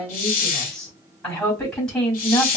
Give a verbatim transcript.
uneasiness. I hope it contains nothing